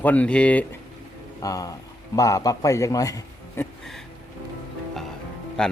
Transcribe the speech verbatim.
คนที่บ้าปลั๊กไฟจักหน่อยด้าน